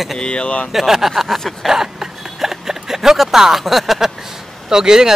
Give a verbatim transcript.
Iya lontong. Lo ketawa. Togenya nggak